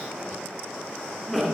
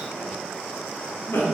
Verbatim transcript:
(no speech)